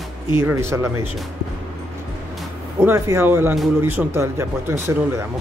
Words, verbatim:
y realizar la medición. Una vez fijado el ángulo horizontal ya puesto en cero, le damos